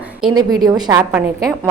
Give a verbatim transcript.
இந்த வீடியோவை ஷேர் பண்ணியிருக்கேன்.